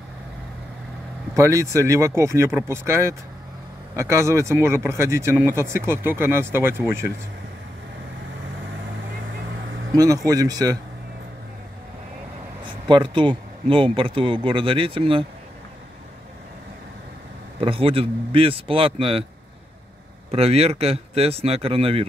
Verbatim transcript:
Полиция леваков не пропускает. Оказывается, можно проходить и на мотоциклах, только надо вставать в очередь. Мы находимся в порту, новом порту города Ретемно. Проходит бесплатная проверка, тест на коронавирус.